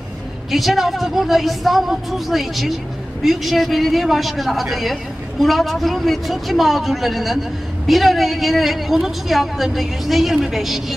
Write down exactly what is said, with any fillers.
Geçen hafta burada İstanbul Tuzla için Büyükşehir Belediye Başkanı adayı Murat Kurum ve TOKİ mağdurlarının bir araya gelerek konut fiyatlarında yüzde yirmi beş